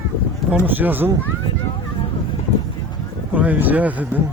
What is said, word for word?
Bonus yazın. Burayı ziyaret edin.